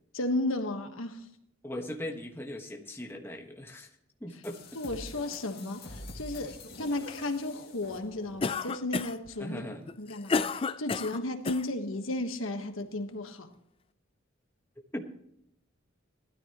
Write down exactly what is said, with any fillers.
真的吗？啊，我也是被女朋友嫌弃的那一个。我说什么？就是让他看着火，你知道吗？就是那个主人公干嘛？就只让他盯这一件事儿，他都盯不好。